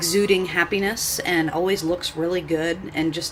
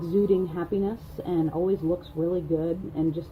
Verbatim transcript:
exuding happiness and always looks really good and just